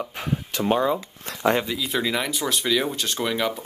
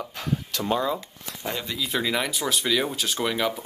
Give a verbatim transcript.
tomorrow. I have the E thirty-nine source video, which is going up